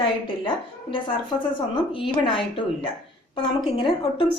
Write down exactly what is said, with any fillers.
ആയിട്ടില്ല, ഇതിൻ്റെ സർഫസസ് ഒന്നും ഈവൻ ആയിട്ടും ഇല്ല. അപ്പോൾ നമുക്കിങ്ങനെ ഒട്ടും